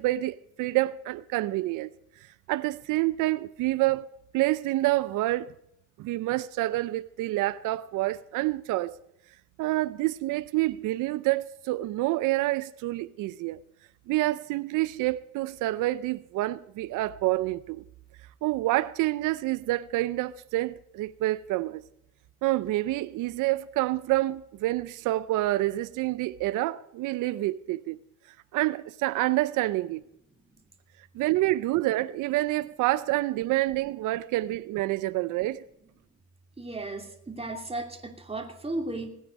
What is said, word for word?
by the freedom and convenience. At the same time, we were placed in the world, we must struggle with the lack of voice and choice. Uh, this makes me believe that so, no era is truly easier. We are simply shaped to survive the one we are born into. Uh, What changes is that kind of strength required from us. Uh, maybe easier come from when we stop uh, resisting the era, we live with it and sta- understanding it. When we do that, even a fast and demanding world can be manageable, right? Yes, that's such a thoughtful way